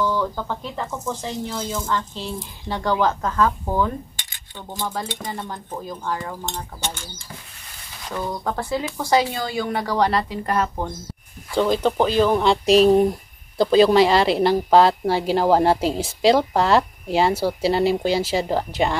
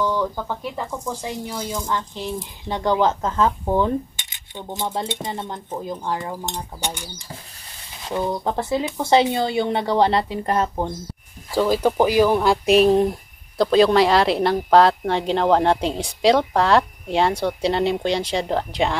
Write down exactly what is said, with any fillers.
So, ipapakita ko po sa inyo yung aking nagawa kahapon. So, bumabalik na naman po yung araw mga kabayan. So, papasilip ko sa inyo yung nagawa natin kahapon. So, ito po yung ating, ito po yung may-ari ng pot na ginawa nating spell pot. Ayan, so tinanim ko yan siya dyan.